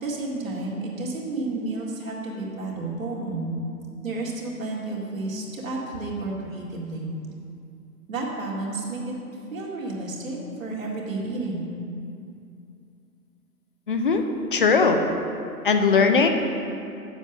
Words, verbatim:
At the same time, it doesn't mean meals have to be bad or boring. There are still plenty of ways to add flavor creatively. That balance makes it feel realistic for everyday eating. Mm-hmm. True. And learning